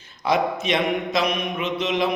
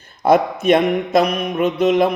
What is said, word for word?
అత్యంతం మృదులం